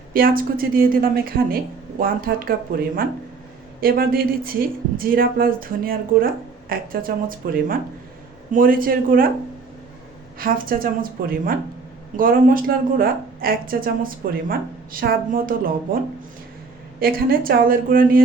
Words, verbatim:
পেঁয়াজ কুচি দিয়ে দিলাম এখানে ওয়ান থার্ড কাপ পরিমাণ। এবার দিয়ে দিচ্ছি জিরা প্লাস ধনিয়ার গুঁড়া এক চা চামচ পরিমাণ, মরিচের গুঁড়া হাফ চা চামচ পরিমাণ, গরম মশলার গুঁড়া এক চা চামচ পরিমাণ, স্বাদ মতো লবণ। এখানে চাউলের গুঁড়া নিয়ে